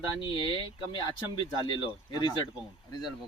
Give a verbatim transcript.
आणि हे कमी अचंबित झालेलो हे रिझल्ट पाहून रिझल्ट